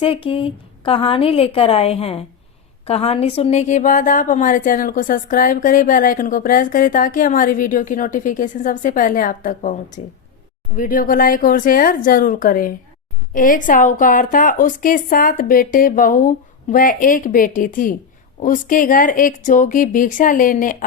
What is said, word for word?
की कहानी लेकर आए हैं। कहानी सुनने के बाद आप हमारे चैनल को सब्सक्राइब करें, बेल आइकन को प्रेस करें ताकि हमारी वीडियो की नोटिफिकेशन सबसे पहले आप तक पहुंचे। वीडियो को लाइक और शेयर जरूर करें। एक साहूकार था, उसके सात बेटे, बहू व एक बेटी थी। उसके घर एक जोगी भिक्षा लेने